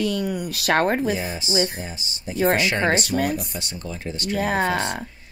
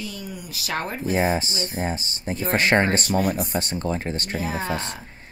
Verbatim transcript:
being showered with, yes, with yes. Thank you for sharing this moment with us and going through this journey yeah. with us.